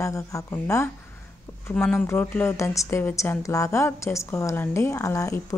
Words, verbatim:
లాగా కాకుండా మనం రోట్లో దంచితే వచ్చేంతలాగా చేసుకోవాలండి. అలా ఇప్పుడు